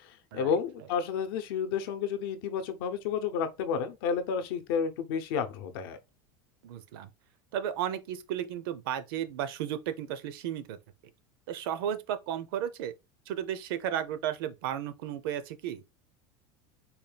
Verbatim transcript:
এবং right, right. তার সাথে, সাথে শিশুদের সঙ্গে যদি ইতিবাচকভাবে যোগাযোগ রাখতে পারেন, তাহলে তারা শিখতে আরো একটু বেশি আগ্রহ দেখায়। বুঝলাম। তবে অনেক স্কুলে কিন্তু বাজেট বা সুযোগটা কিন্তু আসলে সীমিত থাকে। তো সহজ বা কম খরচে ছোটদের শেখার আগ্রহটা আসলে বাড়ানোর কোনো উপায় আছে কি?